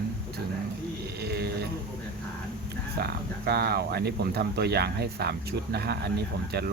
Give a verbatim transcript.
ถึง เอ สามสิบเก้า อันนี้ผมทำตัวอย่างให้สามชุดนะฮะอันนี้ผมจะ